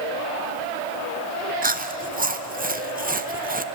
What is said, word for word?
(no speech)